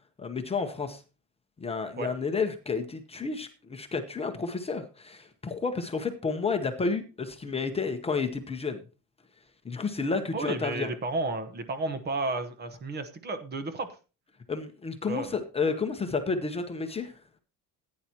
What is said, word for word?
Euh, mais tu vois, en France, il y a un, il y a Ouais. un élève qui a été tué jus- jusqu'à tuer un professeur. Pourquoi? Parce qu'en fait, pour moi, il n'a pas eu euh, ce qu'il méritait quand il était plus jeune. Et du coup, c'est là que Ah tu oui, mais interviens. les parents, euh, les parents n'ont pas à, à se mis à cet éclat de, de frappe. Euh, comment Euh, ça, euh, comment ça s'appelle déjà ton métier?